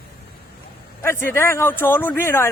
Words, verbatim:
ไอ้สีแดงเอาโชว์รุ่นพี่หน่อย